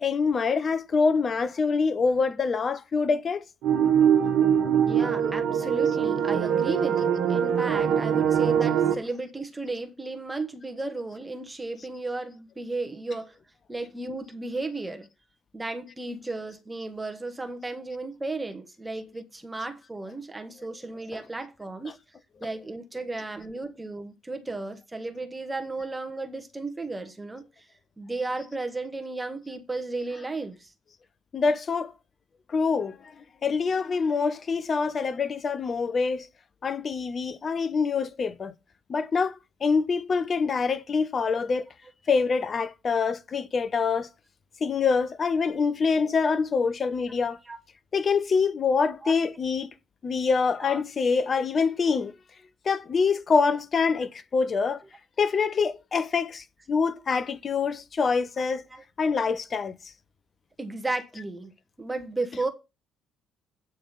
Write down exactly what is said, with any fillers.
Engmide has grown massively over the last few decades. Yeah, absolutely. I agree with you. In fact, I would say that celebrities today play much bigger role in shaping your behavior, like youth behavior, than teachers, neighbors, or sometimes even parents. Like with smartphones and social media platforms like Instagram, YouTube, Twitter, celebrities are no longer distant figures, you know. They are present in young people's daily lives. That's so true. Earlier, we mostly saw celebrities on movies, on T V, or in newspapers. But now, young people can directly follow their favorite actors, cricketers, singers, or even influencers on social media. They can see what they eat, wear, and say, or even think. The, these constant exposure definitely affects youth attitudes, choices, and lifestyles. Exactly. But before